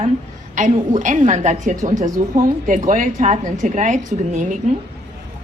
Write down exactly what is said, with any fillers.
eine U N-mandatierte Untersuchung der Gräueltaten in Tigray zu genehmigen